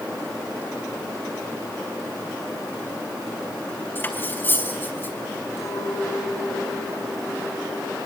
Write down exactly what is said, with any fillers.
(no speech)